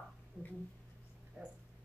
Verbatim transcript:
Mm-hmm.